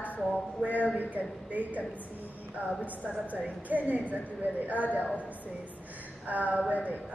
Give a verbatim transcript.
platform where we can, they can see uh, which startups are in Kenya, exactly where they are, their offices, uh, where they